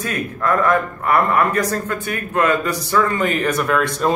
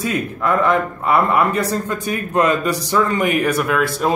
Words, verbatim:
Fatigue. I, I, I'm, I'm guessing fatigue, but this certainly is a very